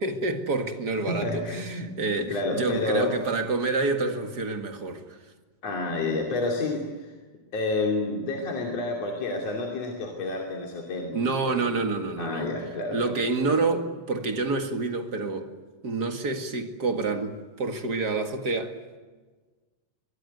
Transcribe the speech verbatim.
porque no es barato. Eh, Claro, yo creo que pero, para comer hay otras opciones mejor. ah, ya, ya, pero sí, eh, dejan entrar a cualquiera, o sea, no tienes que hospedarte en ese hotel. No, no, no, no, no, no, Ah, no. ya, claro, Lo que claro. ignoro, porque yo no he subido, pero no sé si cobran por subir a la azotea.